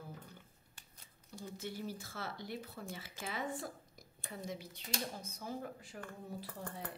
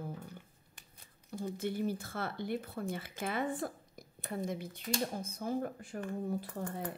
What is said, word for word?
On délimitera les premières cases. Comme d'habitude, ensemble, je vous montrerai